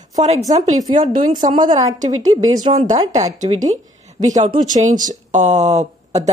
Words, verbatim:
For example, if you are doing some other activity, based on that activity, we have to change uh,